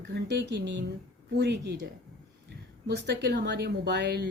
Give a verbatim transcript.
घंटे की नींद पूरी की जाए। मुस्तकिल हमारे मोबाइल